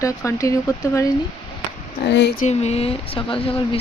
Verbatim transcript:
ব্লগটা কন্টিনিউ করতে পারিনি। আর এই যে মেয়ে সকাল সকাল